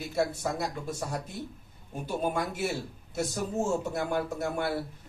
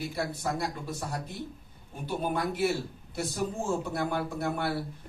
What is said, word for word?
Ikan sangat berbesar hati untuk memanggil kesemua pengamal-pengamal